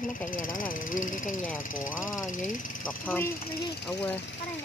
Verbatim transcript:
Mấy căn nhà đó là nguyên cái căn nhà của Nhí, Ngọc Thơm ở quê.